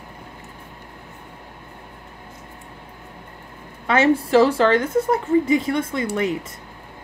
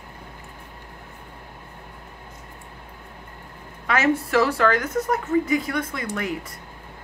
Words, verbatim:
I am so sorry. This is like ridiculously late.